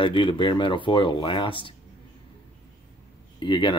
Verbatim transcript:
I do the bare metal foil last, you're gonna